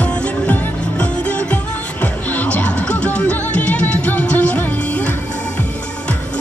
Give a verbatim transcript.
(no speech)